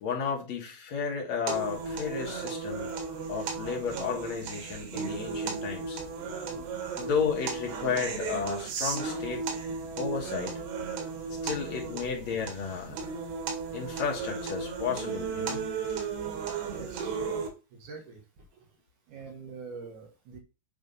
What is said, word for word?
one of the fair, uh, fairest system of labor organization in the ancient times. Though it required uh, strong state oversight, still it made their uh, infrastructures possible, you know. Yes, exactly. And uh, the